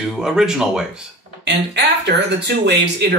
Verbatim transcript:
two original waves. And after the two waves interact,